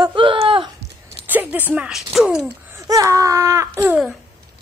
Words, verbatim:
Uh, take this smash. Uh, uh.